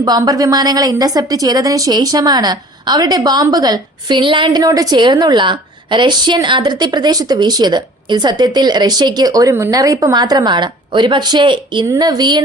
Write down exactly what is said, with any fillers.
Bomber വിമാനങ്ങളെ intercept ചെയ്തതിനു ശേഷമാണ് അവരുടെ ബോംബുകൾ ഫിൻലാൻഡിനോട് ചേർന്നുള്ള റഷ്യൻ അതിർത്തി പ്രദേശത്ത് വീശിയത്. ഇത് സത്യത്തിൽ റഷ്യയ്ക്ക് ഒരു മുന്നറിയിപ്പ് മാത്രമാണ്. ഒരുപക്ഷെ ഇന്ന് വീണ